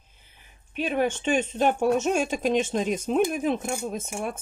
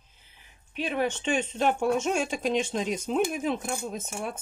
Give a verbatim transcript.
Первое, что я сюда положу, это, конечно, рис. Мы любим крабовый салат